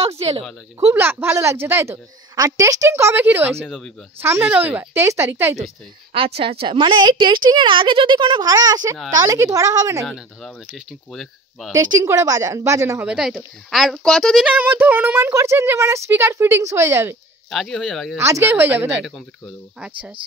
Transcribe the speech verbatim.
খুব ভালো লাগছে তাই তো? আর টেস্টিং কবে কি রয়েছে? সামনে রবিবার তেইশ তারিখ তাই তো? আচ্ছা আচ্ছা, মানে এই টেস্টিং এর আগে যদি কোনো ভাড়া আসে তাহলে কি ধরা হবে নাকি? না ধরা হবে না, টেস্টিং করে টেস্টিং করে বাজানো হবে তাই তো? আর কতদিনের মধ্যে অনুমান করছেন যে মানে স্পিকার ফিটিংস হয়ে যাবে? আজকে হয়ে যাবে, আজকেই হয়ে যাবে তাই? আচ্ছা আচ্ছা।